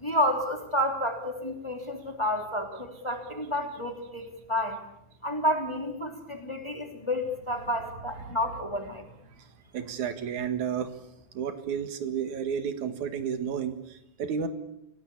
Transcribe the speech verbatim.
We also start practicing patience with ourselves, accepting that growth takes time and that meaningful stability is built step by step, not overnight. Exactly. And uh, what feels re- really comforting is knowing that even